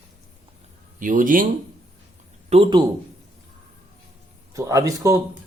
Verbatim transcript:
Using to to. तो अब इसको